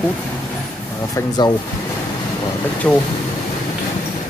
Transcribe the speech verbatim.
Hút phanh dầu của Techtro.